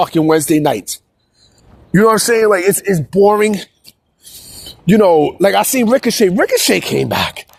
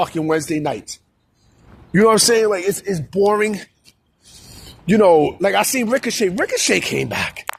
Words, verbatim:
fucking Wednesday nights. You know what I'm saying? Like, it's it's boring. You know, like I seen Ricochet. Ricochet came back.